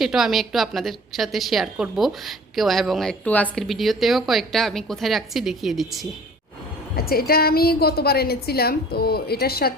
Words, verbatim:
সেটাও আমি একটু আপনাদের সাথে শেয়ার করব কেউ এবং একটু আজকের ভিডিওতেও কয়েকটা আমি কোথায় রাখছি দেখিয়ে দিচ্ছি। আচ্ছা, এটা আমি গতবার এনেছিলাম, তো এটার সাথে